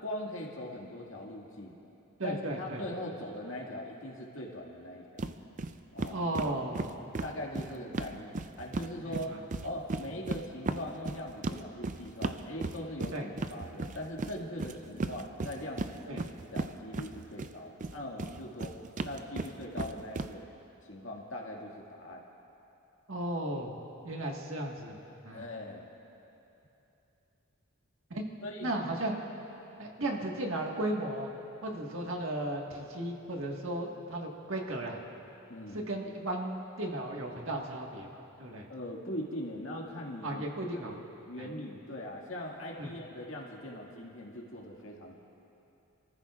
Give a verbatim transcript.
光可以走很多条路径，但是它最后走的那一条一定是最短的那一条。哦，大概就是这个概念啊，就是说，哦，每一个形状用量子波长度计算，哎，都是有可能发生，但是正确的形状在量子波长几率是最高的。按我们就说，那几率最高的那一个情况，大概就是答案。哦，原来是这样子。哎，那好像量子电脑的规模，或者说它的体积，或者说它的规格啦，嗯、是跟一般电脑有很大差别，对不对？呃，不一定，然后看你啊，也不一定啊。原理对啊，像 I B M 的量子电脑晶片就做得非常好。